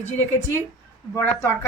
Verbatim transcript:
ভেজে রেখেছি বড়ার তরকারি।